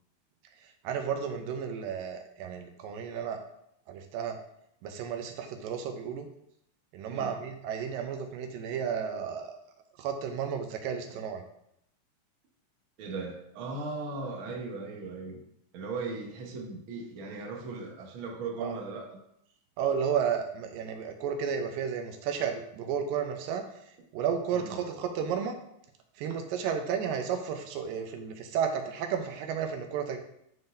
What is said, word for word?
عارف برضو من ضمن ال يعني القوانين اللي انا عرفتها، بس هم لسه تحت الدراسة، بيقولوا ان هم امم عاملين عايزين يعملوا تقنية اللي هي خط المرمى بالذكاء الاصطناعي. ايه ده؟ اه ايوه ايوه ايوه، اللي هو يتحسب ايه يعني، يعرفوا ال- عشان لو كوره جون اه ولا لا. اه اللي هو م- يعني بيبقى الكورة كده يبقى فيها زي مستشعر بجوه الكورة نفسها، ولو الكورة امم اتخطت خط المرمى، في مستشعر تاني هيصفر في, سو- في ال- في الساعة بتاعت الحكم، فالحكم يعرف ان الكورة